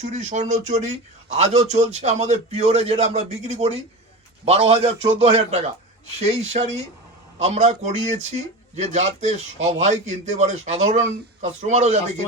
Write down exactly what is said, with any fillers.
চুরি স্বর্ণ চুরি আজও চলছে আমাদের পিওরে, যেটা আমরা বিক্রি করি বারো হাজার চোদ্দো হাজার টাকা। সেই শাড়ি আমরা করিয়েছি যে যাতে সবাই কিনতে পারে, সাধারণ কাস্টমারও যাতে